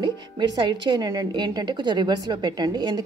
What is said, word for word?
మీరు side chain ఏంటంటే కొంచెం రివర్స్లో పెట్టండి. ఎందుకంటే